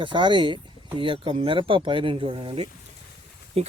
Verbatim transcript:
ఒకసారి ఈ యొక్క మిరప పైరుని చూడండి. ఇంకా